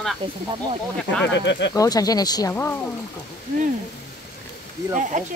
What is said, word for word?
Cô chẳng chơi này xìa quá.